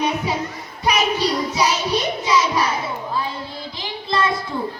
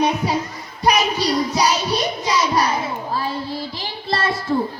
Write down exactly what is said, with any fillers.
lesson. Thank you. Jai Hind, Jai Bharat. I read in class two.